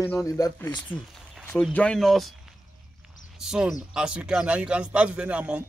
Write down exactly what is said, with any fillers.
going on in that place too. So join us soon as you can, and you can start with any amount.